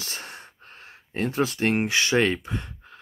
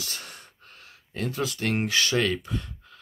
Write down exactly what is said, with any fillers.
interesting shape.